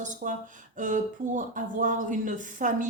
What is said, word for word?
soit euh, pour avoir une famille